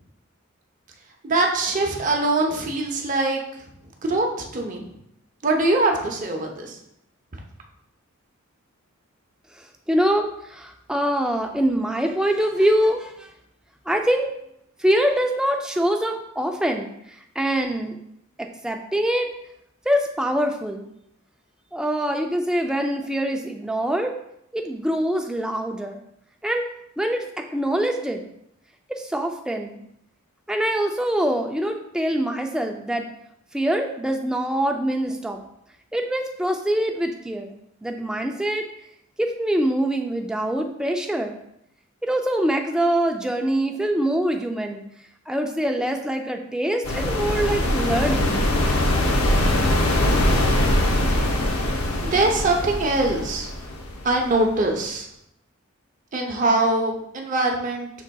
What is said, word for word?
That shift alone feels like growth to me. What do you have to say over this? You know, uh, in my point of view, I think fear does not shows up often, and accepting it feels powerful. Uh, you can say when fear is ignored, it grows louder, and when it's acknowledged, it it's softened. And I also, you know, tell myself that fear does not mean stop. It means proceed with care. That mindset keeps me moving without pressure. It also makes the journey feel more human. I would say less like a taste and more like learning. There's something else I notice in how environment